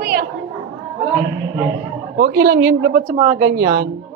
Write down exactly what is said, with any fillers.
Okay lang yun, dapat sa mga ganyan.